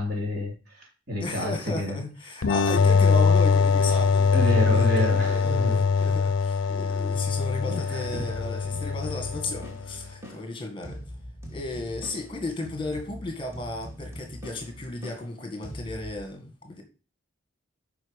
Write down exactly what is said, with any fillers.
le, e le calze che... Ma io tiravo noi con i due sandali, È vero, è vero. eh, si sono ribaltate, vabbè, si è ribaltata la situazione, come dice il meme. E sì, quindi il tempo della Repubblica, ma perché ti piace di più l'idea comunque di mantenere, come dire,